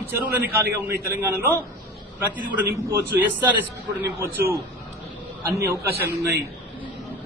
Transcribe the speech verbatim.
చెరువులని ఖాళీగా ఉన్నాయి తెలంగాణలో, ప్రతిదీ కూడా నింపుకోవచ్చు, ఎస్ఆర్ఎస్పీ కూడా నింపవచ్చు, అన్ని అవకాశాలు ఉన్నాయి.